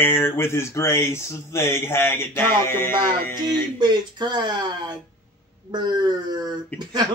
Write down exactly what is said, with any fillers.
with his grace thing hanging down. Talking about, gee, bitch cried. Brr.